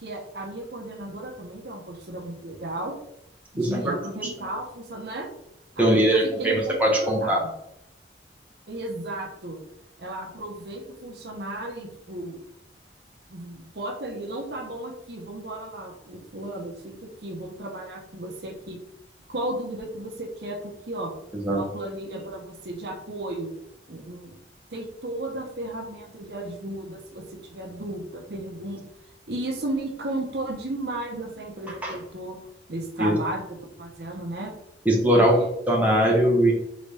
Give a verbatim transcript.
que é a minha coordenadora também tem uma postura muito legal. Isso é importante. Né? Tem um líder com quem você pode contar. Exato. Ela aproveita o funcionário e, tipo, bota ali, não tá bom aqui, vamos embora lá, fulano, fica aqui, vamos trabalhar com você aqui. Qual dúvida que você quer? Tá aqui, ó, Exato. Uma planilha para você de apoio. Tem toda a ferramenta de ajuda, se você tiver dúvida, pergunta. E isso me encantou demais nessa empresa que eu tô, nesse trabalho que eu tô fazendo, né? Explorar o funcionário e